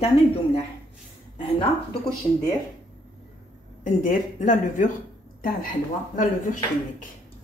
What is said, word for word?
تعمل ملاح. هنا دوك واش ندير ندير لا لوفور تاع الحلوى، لا لوفور شيميك.